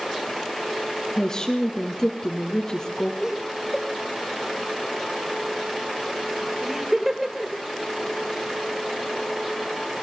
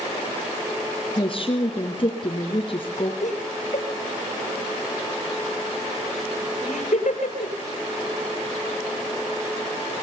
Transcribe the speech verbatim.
La scelta in tutti i minuti scopi.